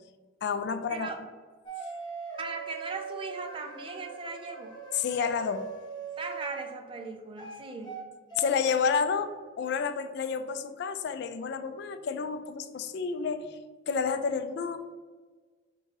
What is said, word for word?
a una para... Pero, ¿a la que no era su hija también él se la llevó? Sí, a las dos. Está rara esa película, sí. Se la llevó a las dos, una la, la llevó para su casa y le dijo a la mamá que no, ¿cómo es posible? Que la deja tener, no.